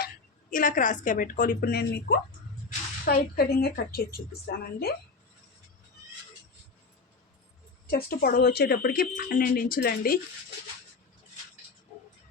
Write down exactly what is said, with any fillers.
ఇలా క్రాస్గా పెట్టుకోవాలి. ఇప్పుడు నేను మీకు సైడ్ కటింగే కట్ చేసి చూపిస్తానండి. చెస్ట్ పొడవు వచ్చేటప్పటికి పన్నెండు ఇంచులండి.